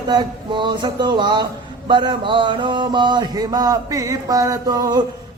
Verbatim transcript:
तक्मो सतो वा परमाणो महिमा पीपरतो